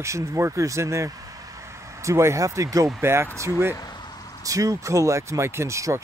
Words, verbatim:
construction workers in there. Do I have to go back to it to collect my construction